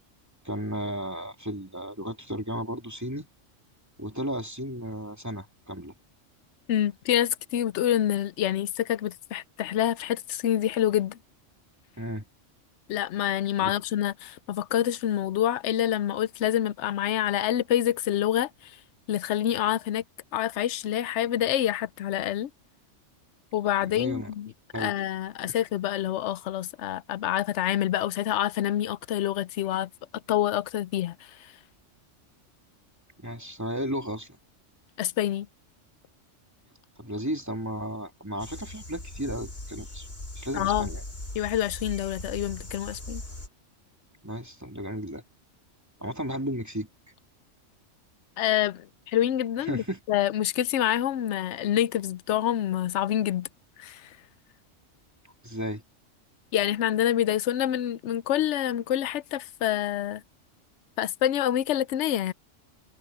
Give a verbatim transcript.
كان آه، في لغات الترجمة برضو صيني، وطلع الصين آه، سنة كاملة. مم. في ناس كتير بتقول ان ال- يعني السكك بتتفتح لها في حتة الصيني دي حلو جدا. مم. لا ما يعني ما اعرفش انا، ما فكرتش في الموضوع الا لما قلت لازم يبقى معايا على الاقل بيزكس اللغة اللي تخليني اعرف هناك، اعرف اعيش اللي هي حياة بدائية حتى على الاقل. وبعدين أيوة. حلو. آه، اسافر بقى اللي هو اه خلاص، آه، ابقى عارفة اتعامل بقى، وساعتها اعرف انمي اكتر لغتي واعرف اتطور اكتر فيها. بس هي إيه اللغة أصلا؟ اسباني. طب لذيذ. طب ما ما على فكرة في بلاد كتير أوي بتتكلم اسباني، مش لازم اه، اسبانيا. في واحد وعشرين دولة تقريبا بيتكلموا اسباني. نايس. طب ده جميل ده. عامة بحب المكسيك. آه حلوين جدا، بس آه مشكلتي معاهم آه النيتيفز بتوعهم آه، صعبين جدا. ازاي؟ يعني احنا عندنا بيدايسونا من من كل من كل حتة في في اسبانيا وامريكا اللاتينية يعني.